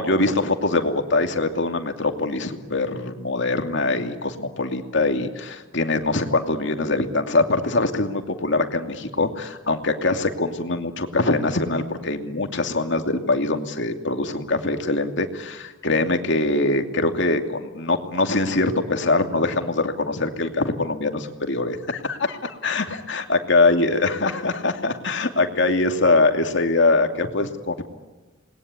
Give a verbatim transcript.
Yo he visto fotos de Bogotá y se ve toda una metrópoli súper moderna y cosmopolita y tiene no sé cuántos millones de habitantes. Aparte, sabes que es muy popular acá en México, aunque acá se consume mucho café nacional porque hay muchas zonas del país donde se produce un café excelente. Créeme que creo que con, no, no sin cierto pesar no dejamos de reconocer que el café colombiano es superior. ¿eh? Acá hay, acá hay esa, esa idea, acá pues